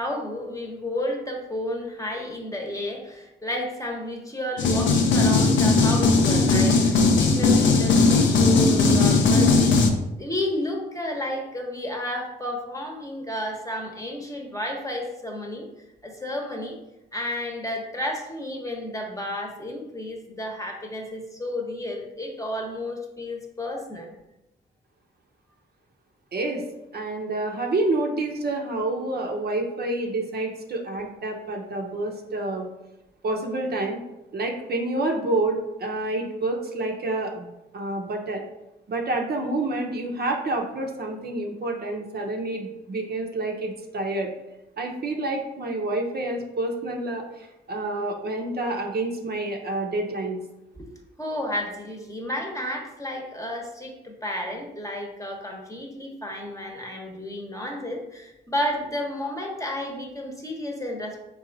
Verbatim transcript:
How we hold the phone high in the air like some ritual walking around the house but I we look uh, like we are performing uh, some ancient Wi-Fi ceremony, a ceremony, and uh, trust me, when the bars increase, the happiness is so real it almost feels personal. Yes, and uh, have you noticed uh, how uh, Wi-Fi decides to act up at the worst uh, possible time? Like when you are bored, uh, it works like a uh, button. But at the moment you have to upload something important, suddenly it behaves like it's tired. I feel like my Wi-Fi has personal uh, uh, went uh, against my uh, deadlines. Oh, absolutely. Mine acts like a strict parent, like uh, completely fine when I am doing nonsense. But the moment I become serious and